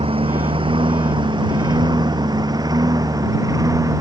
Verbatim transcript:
(no speech)